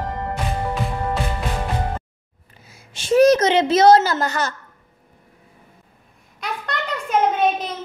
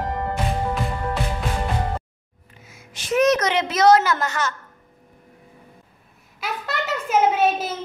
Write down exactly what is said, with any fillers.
Shri Gurubhyo Namaha. As part of celebrating